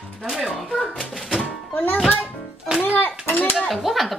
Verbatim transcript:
ダメよ。お願いお願いお願い。ちょっとご飯食